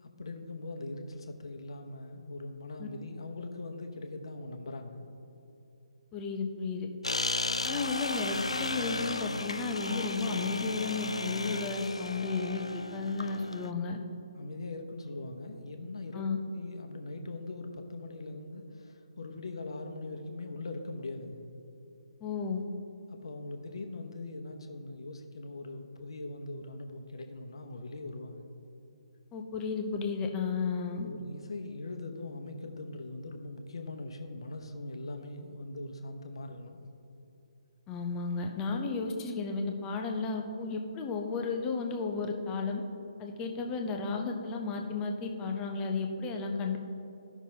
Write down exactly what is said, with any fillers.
அப்படி இருக்கும்போது அந்த எரிச்சல் சத்தம் இல்லாம, ஒரு மன ம். அமைதி அவங்களுக்கு வந்து கிடைக்குது தான் அவங்க நம்புறாங்க. புரியுது, புரியுது. ஆனா வந்து அந்த ரெக்கார்டிங் இதுலயும் பார்த்தீங்கன்னா, அது வந்து ரொம்ப அமைதியா தாங்க இருக்கும். உள்ளுர சவுண்டு எதுவுமே கேட்காதுன்னு சொல்லுவாங்க. அமைதியா இருக்குன்னு சொல்லுவாங்க. என்ன ஆ. இரவு இ அப்படி நைட்டு வந்து ஒரு பத்து மணிலேருந்து ஒரு விடியகாலை ஆறு மணி வரைக்குமே உள்ள இருக்க முடியாது. ஓ! அப்ப அவங்களுக்கு திடீர்னு வந்து எதனாச்சும் ஒண்ணு யோசிக்கணும், ஒரு புதிய வந்து ஒரு அனுபவம் கிடைக்கணும்னா, அவங்க வெளிய வருவாங்க. ஓ! புரியுது, புரியுது. ஆ. ஒரு இசை எழுதுறதும், அமைக்கிறதுன்றது வந்து ரொம்ப முக்கியமான விஷயம். மனசும் எல்லாமே வந்து ஒரு சாந்தமா இருக்கணும். ஆமாங்க. நானும் யோசிச்சிருக்கேன். இந்த மாரி இந்த பாடல்லாம் இருக்கும். எப்படி ஒவ்வொரு இதுவும் வந்து ஒவ்வொரு தாளம். அதுக்கேத்தாப்புல இந்த ராகத்தெல்லாம் மாத்தி மாத்தி பாடுறாங்களே, அது எப்படி அதெல்லாம் கண்டு